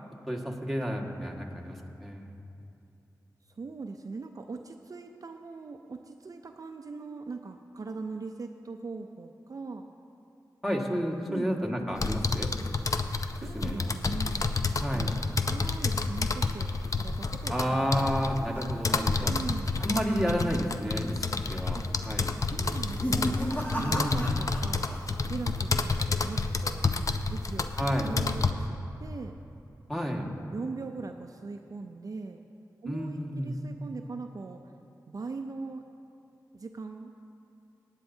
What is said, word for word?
そういうさすげないのにはなんかありますかね？そうですね、なんか落ち着いた方落ち着いた感じのなんか体のリセット方法か、はい、そういうそれだったらなんかあります？おすすめの。そうですね。はい。頭ですね、ちょっと体とかを、ああ、なるほどなるほど。うん、あんまりやらないですね、意識では。はい。うん、うーん。とか、リラクスしてもっと息をはい。深く吸って、はい。よんびょうぐらいこう吸い込んで、うんうんう思いっきり吸いん。込んでからこう倍の時間